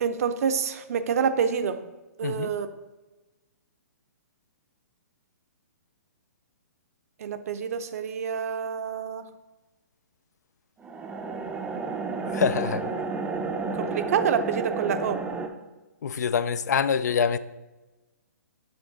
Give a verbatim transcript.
Entonces, me queda el apellido. Ujú. Eh, el apellido sería... Complicado el apellido con la O. Uf, yo también. es- Ah, no, yo ya me.